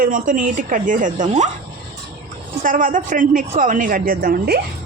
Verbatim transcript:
మొత్తం నీట్గా కట్ చేసేద్దాము. తర్వాత ఫ్రంట్ నెక్ అవన్నీ కట్ చేద్దామండి.